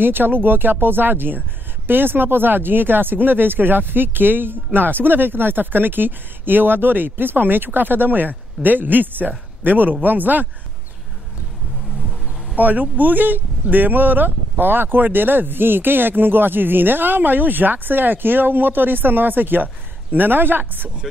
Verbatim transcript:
A gente alugou aqui a pousadinha. Pensa numa pousadinha que é a segunda vez que eu já fiquei... Não, a segunda vez que nós estamos ficando aqui e eu adorei. Principalmente o café da manhã. Delícia! Demorou. Vamos lá? Olha o bug. Demorou. Ó, a cor dele é vinho. Quem é que não gosta de vinho, né? Ah, mas o Jackson é aqui, é o motorista nosso aqui, ó. Não é não, Jackson?